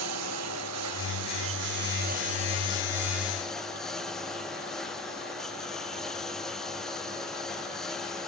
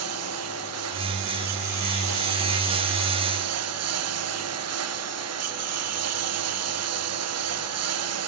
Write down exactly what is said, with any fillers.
(no speech)